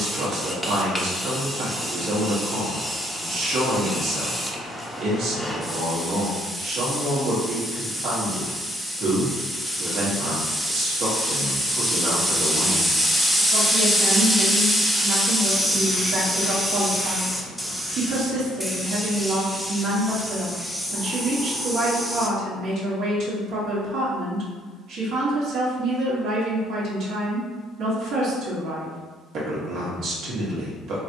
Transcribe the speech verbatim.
structure by its own fact, its own accord, showing itself in sin or wrong. Someone would be confounded who, to prevent that, stopped him and put him out of the way. Nothing was to distracted or qualified. She persisted in having loved none but her. When she reached the white cart and made her way to the proper apartment, she found herself neither arriving quite in time, nor the first to arrive. Becker glanced timidly, but